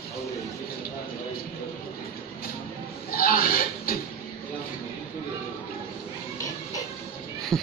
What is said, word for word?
Ah.